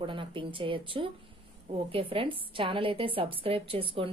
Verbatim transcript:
కూడా నాకు పింక్ చేయొచ్చు. ఓకే ఫ్రెండ్స్, ఛానల్ అయితే సబ్స్క్రైబ్ చేసుకోండి.